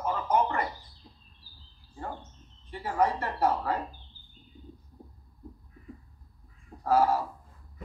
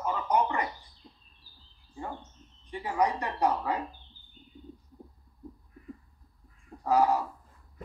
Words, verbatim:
or a corporate. You know, so you can write that down, right? Uh,